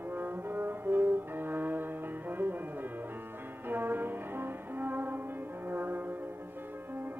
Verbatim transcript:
(no speech)